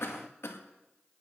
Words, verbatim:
(no speech)